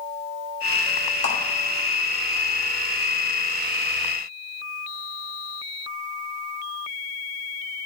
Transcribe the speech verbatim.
(no speech)